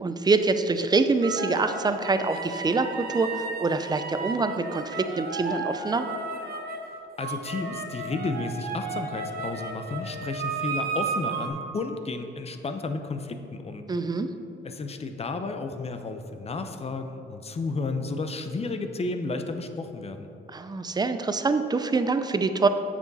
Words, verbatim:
Und wird jetzt durch regelmäßige Achtsamkeit auch die Fehlerkultur oder vielleicht der Umgang mit Konflikten im Team dann offener? Also Teams, die regelmäßig Achtsamkeitspausen machen, sprechen Fehler offener an und gehen entspannter mit Konflikten um. Mhm. Es entsteht dabei auch mehr Raum für Nachfragen und Zuhören, sodass schwierige Themen leichter besprochen werden. Ah, sehr interessant. Du, vielen Dank für die tollen